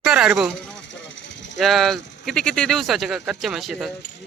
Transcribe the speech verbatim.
नमस्कार अरे भाऊ, या किती किती दिवसाच्या कच्च्या म्हशी येतात?